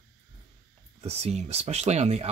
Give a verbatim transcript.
the seam, especially on the